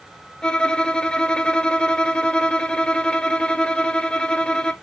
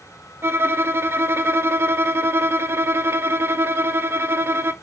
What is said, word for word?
(no speech)